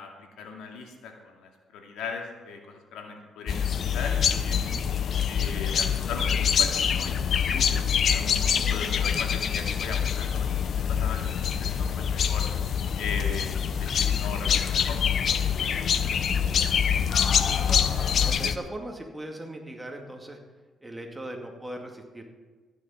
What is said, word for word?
aplicar una lista con las prioridades de cosas que realmente podrían necesitar y también eh, ajustar un presupuesto, ¿no? Y si necesitamos un poco de dinero y más eficiencia, voy a aplicar con pasar al presupuesto, pues mejor eh, decidir no la mejor. De esa forma sí pudiese mitigar entonces el hecho de no poder resistir